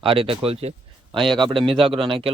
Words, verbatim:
આ રીતે ખોલશે. અહીંયા એક આપણે મિજાગરો નાખેલો